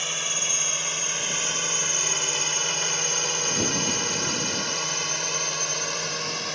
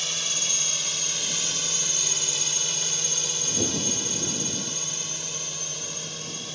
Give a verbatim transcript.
(no speech)